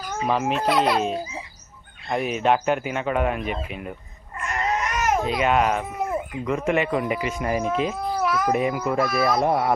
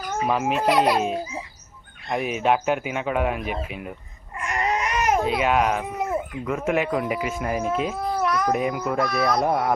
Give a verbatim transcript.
మమ్మీకి అది డాక్టర్ తినకూడదని చెప్పిండు. ఇక గుర్తు లేకుండే కృష్ణవేణికి ఇప్పుడు ఏం కూర చేయాలో